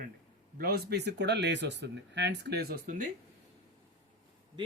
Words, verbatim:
Blouse piece కూడా Lay's వస్తుంది, hands Lay's వస్తుంది.